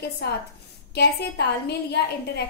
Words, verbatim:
के साथ कैसे तालमेल या इंटरेक्ट